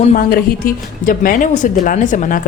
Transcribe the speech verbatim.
मांग रही थी। जब मैंने उसे दिलाने से मना